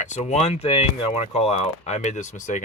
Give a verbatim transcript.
So one thing that I want to call out, I made this mistake